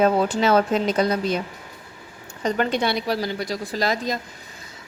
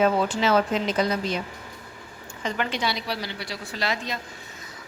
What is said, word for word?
अब उठना है और फिर निकलना भी है। हस्बैंड के जाने के बाद मैंने बच्चों को सुला दिया